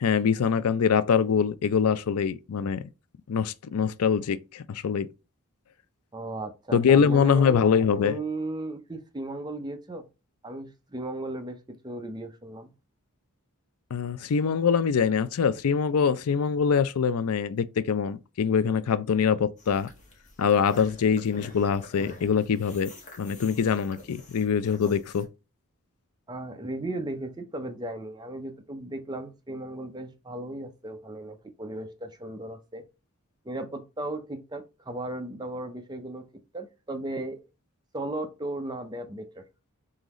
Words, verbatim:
হ্যাঁ, বিছানা কান্দি রাতার গোল এগুলো আসলেই মানে নস্টালজিক আসলেই। ও আচ্ছা, তো তার গেলে মানে মনে হয় ভালোই হবে। তুমি কি শ্রীমঙ্গল গিয়েছো? আমি শ্রীমঙ্গলের বেশ কিছু রিভিউ শুনলাম। আহ, শ্রীমঙ্গল আমি যাইনি। আচ্ছা, শ্রীমঙ্গল শ্রীমঙ্গলে আসলে মানে দেখতে কেমন, কিংবা এখানে খাদ্য নিরাপত্তা আর আদার্স যেই জিনিসগুলো আছে এগুলা কিভাবে, মানে তুমি কি জানো নাকি, রিভিউ যেহেতু দেখছো? রিভিউ দেখেছি তবে যাইনি। আমি যতটুকু দেখলাম শ্রীমঙ্গল বেশ ভালোই আছে, ওখানে নাকি পরিবেশটা সুন্দর আছে, নিরাপত্তাও ঠিকঠাক, খাবার দাবার বিষয়গুলো ঠিকঠাক। তবে সলো ট্যুর না দেয়া বেটার।